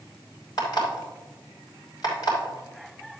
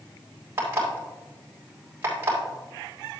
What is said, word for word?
(no speech)